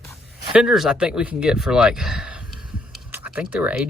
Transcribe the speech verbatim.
Fenders, I think we can get for like, I think they were eighty